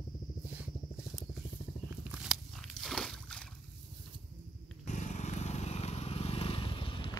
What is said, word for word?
(no speech)